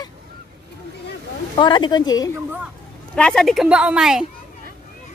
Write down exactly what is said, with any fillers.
Ora dikunci. Rasa digembok omahe.